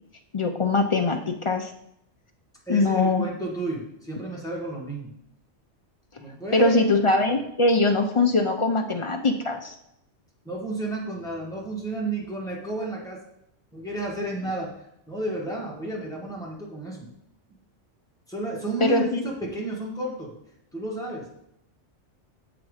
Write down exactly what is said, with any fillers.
Yo con matemáticas, Ese es el no. cuento tuyo. Siempre me sale con lo mismo. Pero Después, si tú sabes que yo no funciono con matemáticas. no funcionan con nada. No funcionan ni con la escoba en la casa. No quieres hacer es nada. No, de verdad. Oye, me damos una manito con eso. Son, la- son Pero es que, ejercicios pequeños, son cortos. Tú lo sabes.